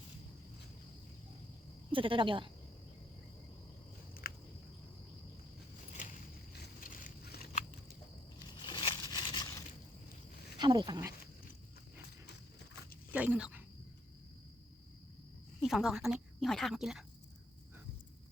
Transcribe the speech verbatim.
Co ty to robiła?เข้ามาดูอีกฝั่งนะเจออีกหนึ่งดอกมีสองดอกตอนนี้มีหอยทากมากินแล้ว